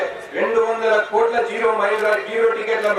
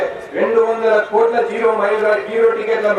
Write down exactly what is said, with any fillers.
రెండు వందల కోట్ల జీరో మైల్ జీరో టికెట్ల